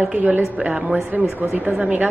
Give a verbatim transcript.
Que yo les muestre mis cositas, amigas.